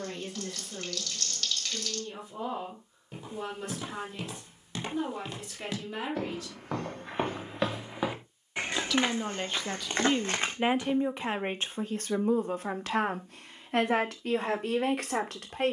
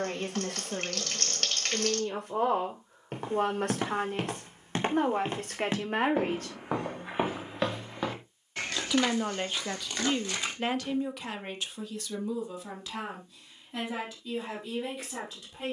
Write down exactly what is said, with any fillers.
is necessary. The meaning of all, one must harness. My wife is getting married. To my knowledge that you lent him your carriage for his removal from town, and that you have even accepted payment.